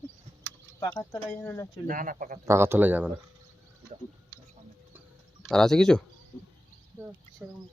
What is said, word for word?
পাকার তলায় যেন না চলে, না না পাকার তলায় যাবে না। আর আছে কিছু?